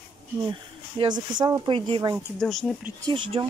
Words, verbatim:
Не, я заказала, по идее, Ваньки должны прийти, ждем.